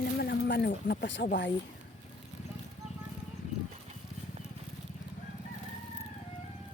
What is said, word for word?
naman ang manok na pasaway.